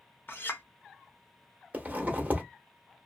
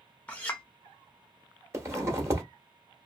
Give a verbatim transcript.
(no speech)